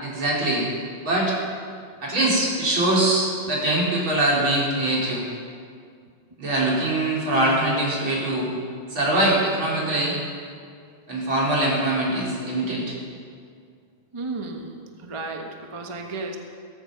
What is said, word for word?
Exactly. But at least it shows that young people are being creative. They are looking for alternatives way to survive economically when formal employment is limited. Hmm, right, because I guess